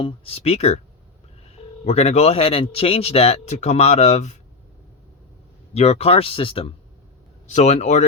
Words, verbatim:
speaker. We're going to go ahead and change that to come out of your car system. So in order